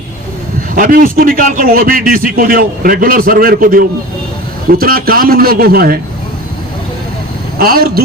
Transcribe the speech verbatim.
अभी उसको निकाल कर वो भी डीसी को दो, रेगुलर सर्वेयर को दो, उतना काम उन लोगों का है। और